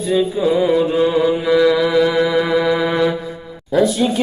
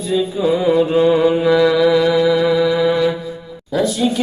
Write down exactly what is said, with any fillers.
করো না।